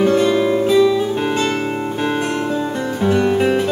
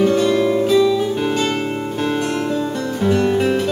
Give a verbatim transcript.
(no speech)